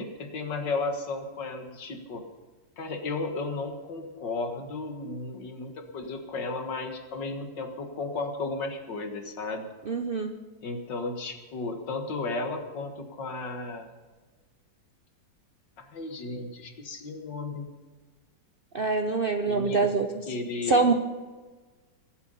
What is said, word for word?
tem uma relação com ela, tipo, cara, eu, eu não concordo em muita coisa com ela, mas ao mesmo tempo eu concordo com algumas coisas, sabe? Uhum. Então, tipo, tanto ela quanto com a... Ai, gente, eu esqueci o nome. Ah, eu não lembro o nome das outras. Ele... São...